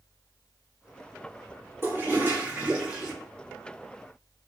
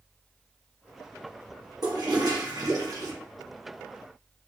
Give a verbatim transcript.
(no speech)